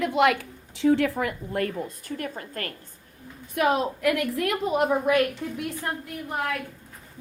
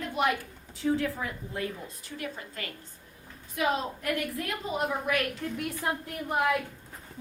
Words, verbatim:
of like two different labels, two different things. So an example of a rate could be something like